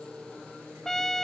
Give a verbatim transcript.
(no speech)